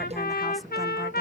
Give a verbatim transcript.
partner in the House of Dunbar